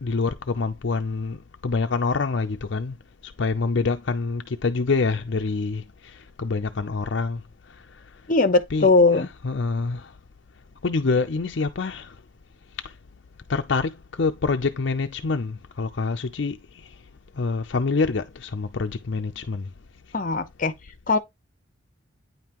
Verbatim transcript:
di luar kemampuan kebanyakan orang lah gitu kan, supaya membedakan kita juga ya dari kebanyakan orang. Iya betul. Tapi uh, aku juga ini sih apa tertarik ke project management. Kalau Kak Suci uh, familiar gak tuh sama project management? Oh, oke. Okay. Kalau